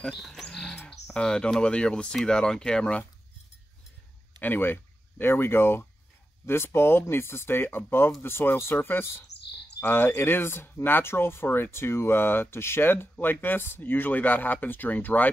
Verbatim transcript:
I uh, don't know whether you're able to see that on camera. Anyway, there we go. This bulb needs to stay above the soil surface. Uh, it is natural for it to uh, to shed like this. Usually that happens during dry